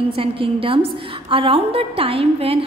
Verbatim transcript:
and kingdoms around the time when